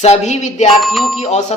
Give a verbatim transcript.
सभी विद्यार्थियों की औसत